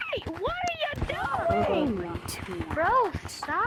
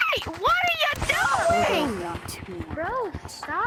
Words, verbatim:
What are you doing? Bro, stop.